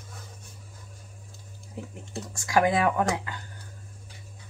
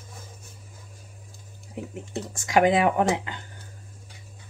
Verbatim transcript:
I think the ink's coming out on it.